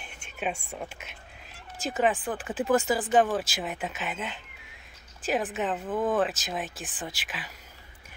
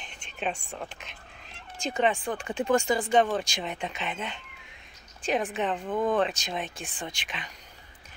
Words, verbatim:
Ты красотка. Ты красотка. Ты просто разговорчивая такая, да? Ты разговорчивая кисочка.